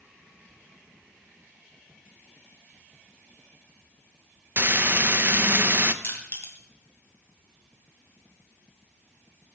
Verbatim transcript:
(no speech)